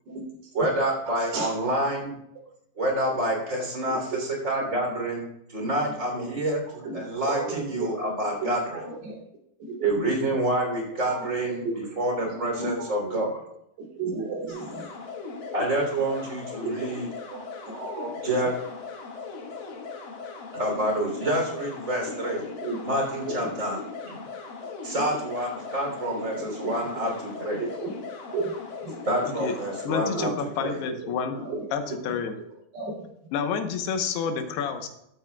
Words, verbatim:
whether by online, whether by personal physical gathering. Tonight, I'm here to enlighten you about gathering, the reason why we're gathering before the presence of God. I just want you to read just about those. Just read verse three, Matthew chapter. Start one, start from verses one up to three. Start from okay. verse Matthew chapter five, verse one up to three. Now, when Jesus saw the crowds,